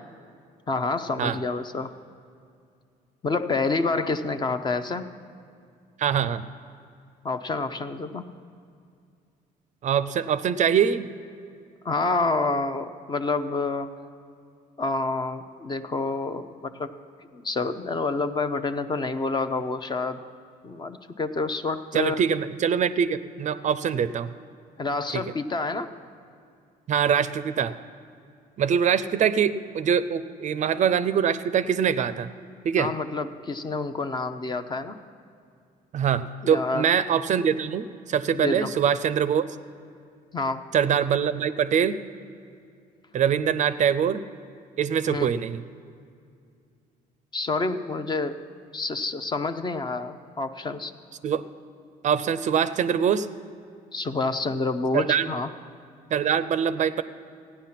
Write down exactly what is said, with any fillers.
हाँ हाँ, समझ हाँ गया वैसा। मतलब पहली बार किसने कहा था ऐसा? हाँ हाँ हाँ। ऑप्शन ऑप्शन दे तो। ऑप्शन ऑप्शन चाहिए ही। हाँ मतलब अ, देखो, मतलब सरदार वल्लभ भाई पटेल ने तो नहीं बोला होगा, वो शायद मर चुके थे उस वक्त। चलो ठीक है, मैं चलो मैं ठीक है मैं ऑप्शन देता हूँ। ठीक है। राष्ट्रपिता है ना? हाँ, राष्ट्रपिता। मतलब राष्ट्रपिता की जो ये महात्मा गांधी को राष्ट्रपिता किसने कहा था? ठीक है। हाँ मतलब किसने उनको नाम दिया था, है ना? हाँ, तो यार, मैं ऑप्शन देता हूँ। सबसे दे पहले दो। सुभाष चंद्र बोस, हाँ। सरदार वल्लभ भाई पटेल, रविंद्रनाथ टैगोर, इसमें से कोई हम्म नहीं। सॉरी, मुझे स, स, समझ नहीं आया ऑप्शंस। सुभ- ऑप्शन सुभाष चंद्र बोस, सुभाष चंद्र बोस, सरदार हाँ। सरदार वल्लभ भाई पटेल,